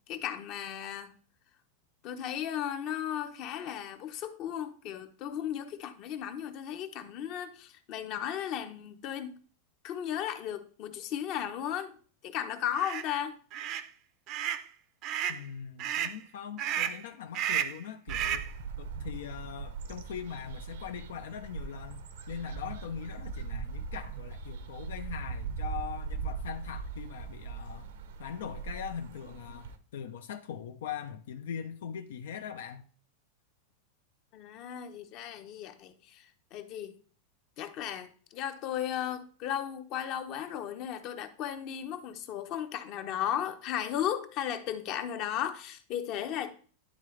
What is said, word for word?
Cái cảnh mà tôi thấy ờ, nó khá là bức xúc đúng không, kiểu tôi không nhớ cái cảnh đó cho lắm, nhưng mà tôi thấy cái cảnh ờ, bạn nói đó làm tôi không nhớ lại được một chút xíu nào luôn á. Cái cảnh đó có không ta? Ừm, đúng không? Tôi thấy rất là mắc cười luôn á, kiểu ừ, thì ờ, trong phim mà mình sẽ quay đi quay lại rất là nhiều lần, nên là đó tôi nghĩ đó là chỉ là những cảnh gọi là yếu tố gây hài cho nhân vật Phan Thật khi mà bị ờ, đánh đổi cái ờ, hình tượng ờ, từ một sát thủ qua một diễn viên không biết gì hết đó bạn. À thì ra là như vậy. Vậy thì chắc là do tôi ờ, lâu qua lâu quá rồi nên là tôi đã quên đi mất một số phong cảnh nào đó hài hước hay là tình cảm nào đó. Vì thế là